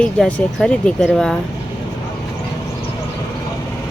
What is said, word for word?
જશે ખરીદી કરવા।